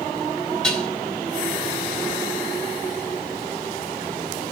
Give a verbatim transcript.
(no speech)